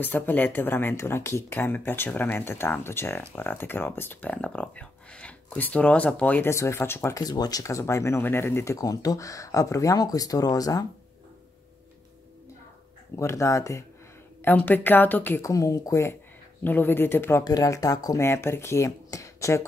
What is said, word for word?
Questa palette è veramente una chicca e mi piace veramente tanto, cioè guardate che roba stupenda proprio. Questo rosa, poi adesso vi faccio qualche swatch, casomai non ve ne rendete conto. Allora, proviamo questo rosa. Guardate, è un peccato che comunque non lo vedete proprio in realtà com'è, perché c'è